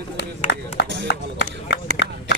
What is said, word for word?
ভালো থাকবেন।